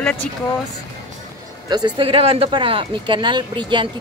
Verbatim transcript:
Hola chicos, los estoy grabando para mi canal Brillante